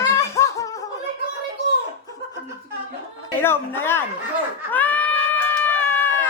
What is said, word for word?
Inom na yan.